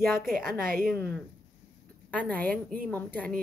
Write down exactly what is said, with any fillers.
ya kai ana yin ana yan yi ma mutane